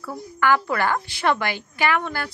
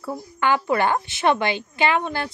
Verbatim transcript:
আলাইকুম আপুরা, সবাই কেমন আছেন?